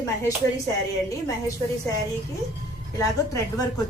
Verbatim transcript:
మహేశ్వరి శారీ అండి. మహేశ్వరి శారీకి ఇలాగో థ్రెడ్ వర్క్